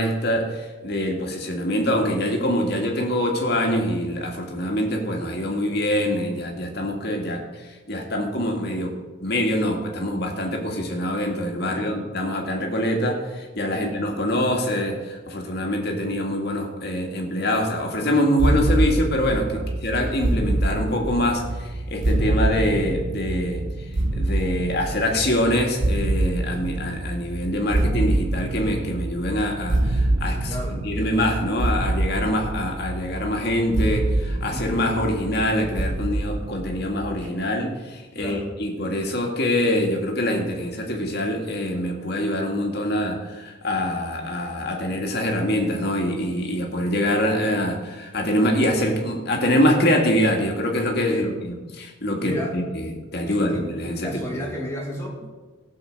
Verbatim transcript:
del posicionamiento, aunque ya yo, como ya yo tengo ocho años y afortunadamente pues nos ha ido muy bien, ya, ya estamos que ya, ya estamos como medio, medio no, pues estamos bastante posicionados dentro del barrio, estamos acá en Recoleta, ya la gente nos conoce, afortunadamente he tenido muy buenos eh, empleados, o sea, ofrecemos muy buenos servicios, pero bueno, que quisiera implementar un poco más este tema de, de, de hacer acciones eh, a, a, a nivel de marketing digital que me, que me ayuden a, a a expandirme más, ¿no? a, llegar a, más, a, a llegar a más gente, a ser más original, a crear contenido, contenido más original. Eh, y por eso es que yo creo que la inteligencia artificial eh, me puede ayudar un montón a, a, a tener esas herramientas, ¿no? y, y, y a poder llegar a, a, tener más, y a, hacer, a tener más creatividad. Yo creo que es lo que, lo que Mira, te ayuda la inteligencia artificial. ¿Que me digas eso?